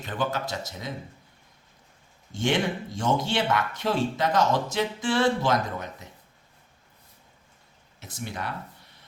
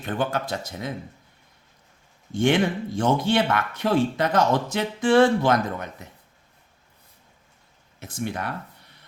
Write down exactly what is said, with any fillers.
결과값 자체는 얘는 여기에 막혀 있다가 어쨌든 무한대로 갈 때 x입니다.